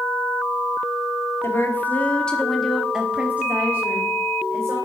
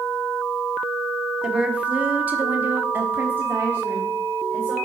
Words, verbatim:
The bird flew to the window of Prince Desire's room and saw